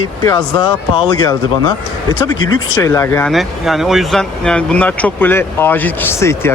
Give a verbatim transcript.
biraz daha pahalı geldi bana. E tabii ki lüks şeyler yani. Yani o yüzden yani bunlar çok böyle acil kişisel ihtiyaç.